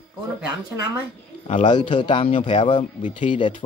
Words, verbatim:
Cô nó phèm cho năm ấy. À lấy thơ tam nhau phèm vị thi để